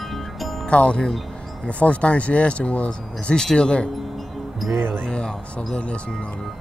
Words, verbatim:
called him, and the first thing she asked him was, "Is he still there?" Really? Yeah. So that lets me know that.